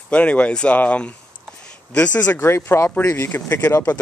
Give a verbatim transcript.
But anyways, um, this is a great property if you can pick it up at the